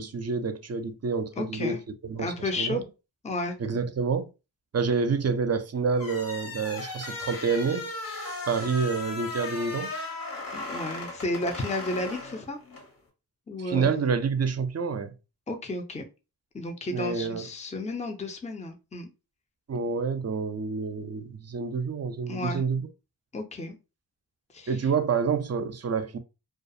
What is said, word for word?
sujet d'actualité entre OK. guillemets qui est Un tendance en peu ce moment. chaud? Ouais. Exactement. Là, j'avais vu qu'il y avait la finale, heu, bah, je crois c'est le trente et un mai, Paris, heu, l'Inter de Milan. Ouais, c'est la finale de la Ligue, c'est ça? Ou, heu Finale de la Ligue des champions, ouais. OK, OK. Donc qui est dans Mais, une heu semaine, non deux semaines? Mmh. Ouais, dans une dizaine de jours, dans une Ouais. douzaine de jours. OK. Et tu vois, par exemple, sur sur la fi